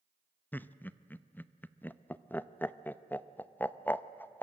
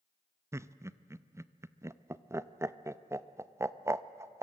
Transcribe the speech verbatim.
(no speech)